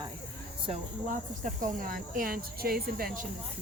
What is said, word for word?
So lots of stuff going on, and Jay's invention is